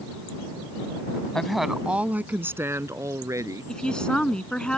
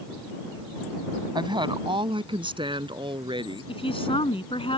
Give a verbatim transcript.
I've had all I can stand already. If you saw me, perhaps